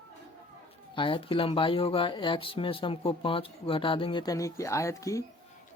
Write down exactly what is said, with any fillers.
आयत की लंबाई होगा एक्स में से हमको पाँच को घटा देंगे, यानी कि आयत की